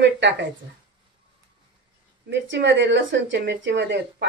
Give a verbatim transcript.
मीठ टाकायचं, मिरचीमध्ये लसूणच्या मिरचीमध्ये